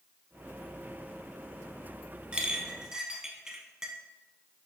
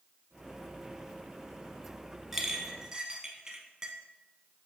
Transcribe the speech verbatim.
(no speech)